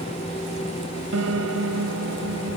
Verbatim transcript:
(no speech)